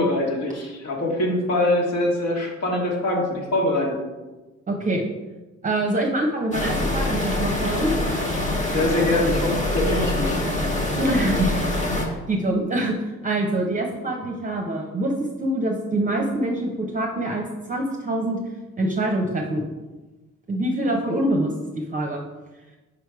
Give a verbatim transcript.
Vorbereitet. Ich habe auf jeden Fall sehr, sehr spannende Fragen für dich vorbereitet. Okay. Äh, soll ich mal anfangen mit meiner ersten Frage? Sehr, sehr gerne. Ich hoffe, das ich nicht. Dito. Also, die erste Frage, die ich habe. Wusstest du, dass die meisten Menschen pro Tag mehr als zwanzigtausend Entscheidungen treffen? Wie viel davon unbewusst ist die Frage?